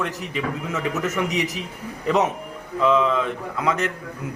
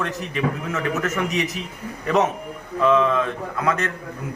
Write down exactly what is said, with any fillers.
করেছি, বিভিন্ন ডেপুটেশন দিয়েছি এবং আমাদের